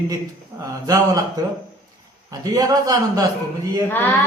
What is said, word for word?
दिंडीत जावं लागतं आणि ते वेगळाच आनंद असतो म्हणजे